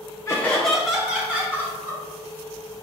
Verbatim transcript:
(no speech)